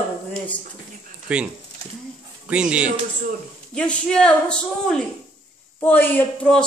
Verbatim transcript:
Questo. Quindi, quindi dieci euro soli, poi il prossimo